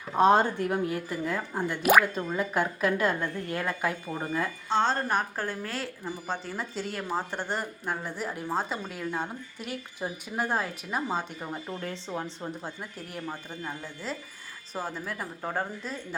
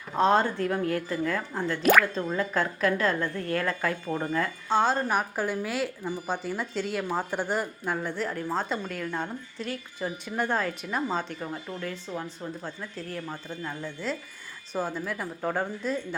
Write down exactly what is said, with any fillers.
ஆறு தீபம் ஏற்றுங்க. அந்த தீபத்து உள்ள கற்கண்டு அல்லது ஏலக்காய் போடுங்க. ஆறு நாட்களுமே நம்ம பார்த்திங்கன்னா திரியை மாற்றுறது நல்லது. அப்படி மாற்ற முடியலனாலும் திரி சின்னதாக ஆயிடுச்சுன்னா மாற்றிக்கோங்க. டூ டேஸ் ஒன்ஸ் வந்து பார்த்திங்கன்னா திரியை மாற்றுறது நல்லது. ஸோ அந்தமாரி நம்ம தொடர்ந்து இந்த